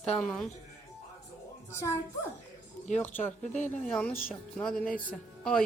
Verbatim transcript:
Tamam. Çarpı. Yok çarpı değil. Yanlış yaptın. Hadi neyse. Ay.